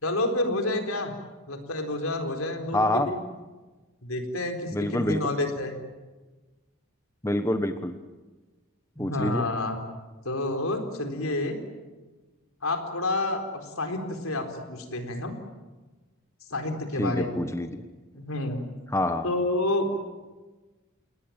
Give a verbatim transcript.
चलो फिर हो जाए क्या, लगता है दो हजार हो जाए हाँ दोनों के हाँ, लिए। देखते हैं किसकी बिल्कुल कितनी बिल्कुल। नॉलेज है। बिल्कुल बिल्कुल, पूछ लीजिए। हाँ तो चलिए, आप थोड़ा अब साहित्य से आपसे पूछते हैं हम, साहित्य के ठीक है, बारे में। पूछ लीजिए। हम्म। हाँ हाँ। तो